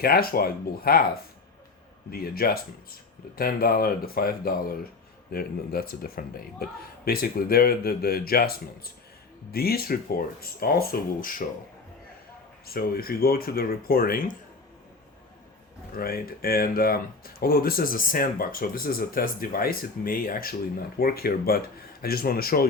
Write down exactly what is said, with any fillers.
Cashfly will have the adjustments, the ten dollars, the five dollars, no, that's a different day, but basically there are the, the adjustments. These reports also will show. So if you go to the reporting, right, and um, although this is a sandbox, so this is a test device, it may actually not work here, but I just want to show you